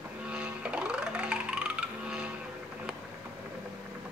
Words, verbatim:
(no speech)